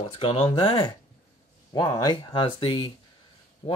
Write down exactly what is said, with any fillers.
What's gone on there? Why has the